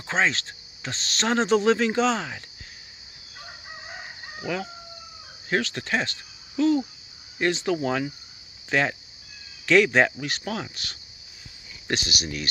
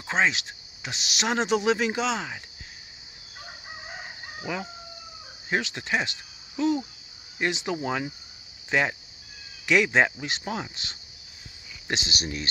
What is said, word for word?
Christ, the Son of the living God. Well, here's the test. Who is the one that gave that response? This isn't easy.